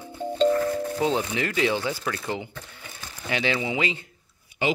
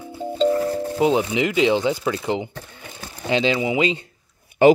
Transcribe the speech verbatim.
full of new deals. That's pretty cool. And then when we